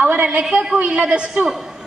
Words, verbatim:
ಅವರ ಲೆಕ್ಕಕ್ಕೂ ಇಲ್ಲದಷ್ಟು